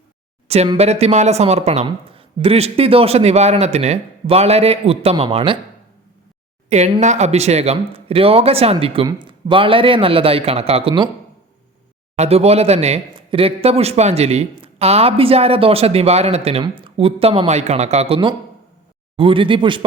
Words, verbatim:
ചെമ്പരത്തിമാല സമർപ്പണം ദൃഷ്ടിദോഷ നിവാരണത്തിന് വളരെ ഉത്തമമാണ്. എണ്ണ അഭിഷേകം രോഗശാന്തിക്കും വളരെ നല്ലതായി കണക്കാക്കുന്നു. അതുപോലെ തന്നെ രക്തപുഷ്പാഞ്ജലി ആഭിചാര ദോഷ നിവാരണത്തിനും ഉത്തമമായി കണക്കാക്കുന്നു. ഗുരുതി പുഷ്പ